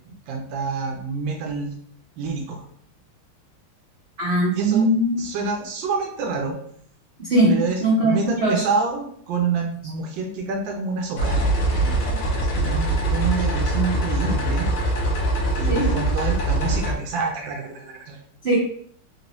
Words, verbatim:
canta metal lírico. Ah. Y eso suena sumamente raro. Sí, pero es metal pesado con una mujer que canta como una soprano. Es increíble. Sí. Con toda esta música pesada. Sí.